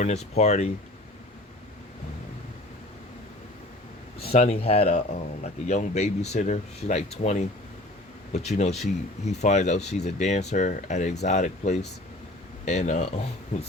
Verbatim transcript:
in this party, Sonny had a um, like a young babysitter. She's like twenty, but you know she he finds out she's a dancer at an exotic place, and uh,